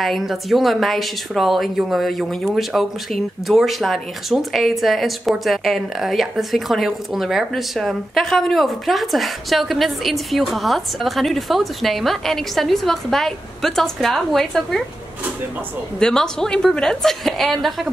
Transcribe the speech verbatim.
Dat jonge meisjes vooral en jonge, jonge jongens ook misschien doorslaan in gezond eten en sporten. En uh, ja, dat vind ik gewoon een heel goed onderwerp. Dus uh, daar gaan we nu over praten. Zo, ik heb net het interview gehad. We gaan nu de foto's nemen. En ik sta nu te wachten bij Patatkraam. Hoe heet het ook weer? De Mazzel. De Mazzel in Purmerend. En daar ga ik een